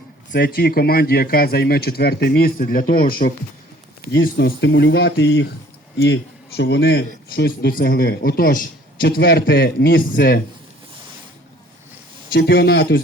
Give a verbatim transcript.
це тій команді, яка займе четверте місце, для того, щоб дійсно стимулювати їх і щоб вони щось досягли. Отож, четверте місце чемпіонату